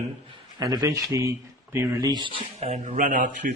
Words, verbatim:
and eventually be released and run out through